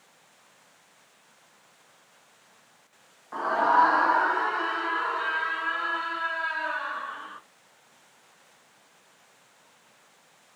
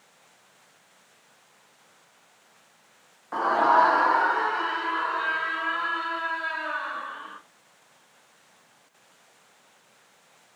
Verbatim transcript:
(no speech)